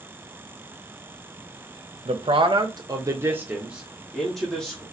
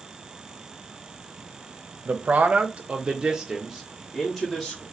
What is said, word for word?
the product of the distance into the